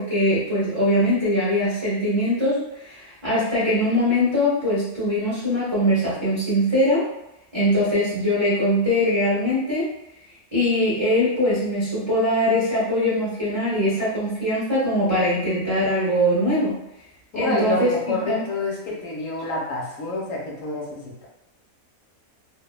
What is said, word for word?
que pues obviamente ya había sentimientos, hasta que en un momento pues tuvimos una conversación sincera. Entonces yo le conté realmente y él pues me supo dar ese apoyo emocional y esa confianza como para intentar algo nuevo. Bueno, entonces, lo mejor de todo es que te dio la paciencia que tú necesitas.